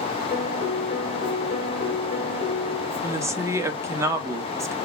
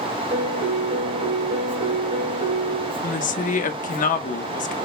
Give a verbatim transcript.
from the city of Kinabalu.